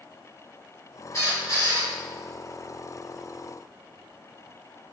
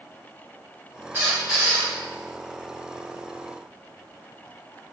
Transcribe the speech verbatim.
(no speech)